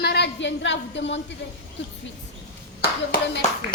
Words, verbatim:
Le camarade viendra vous démonter tout de suite. Je vous remercie.